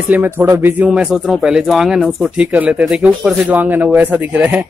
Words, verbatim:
इसलिए मैं थोड़ा बिजी हूँ। मैं सोच रहा हूँ पहले जो आंगन है उसको ठीक कर लेते हैं। देखिए ऊपर से जो आंगन है वो ऐसा दिख रहा है,